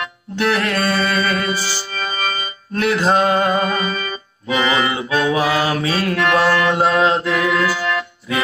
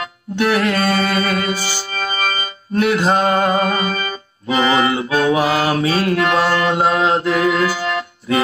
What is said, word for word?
দেশ নিধা বলবো আমি বাংলাদেশ।